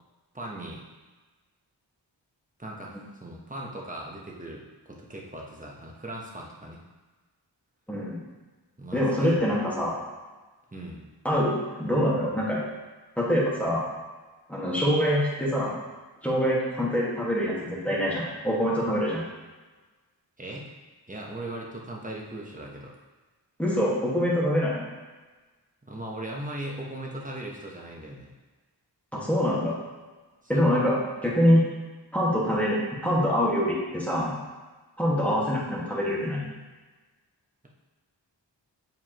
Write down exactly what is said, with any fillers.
パンになんかそのパンとか出てくること結構あってさ、あのフランスパンとかね。うん。まあ、でもそれってなんかさ、うん。合う、どうなんだろう。なんか、例えばさ、あの、生姜焼きってさ、生姜焼き単体で食べるやつ絶対いないじゃん。お米と食べるじゃん。えいや、俺割と単体で食う人だけど。嘘、お米と食べない。あまあ俺あんまりお米と食べる人じゃないんだよね。あ、そうなんだ。え、でもなんか逆にパンと食べる、パンと合う料理ってさ、パンと合わせなくても食べれるくない？